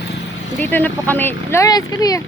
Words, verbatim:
Dito na po kami. Lawrence, come here.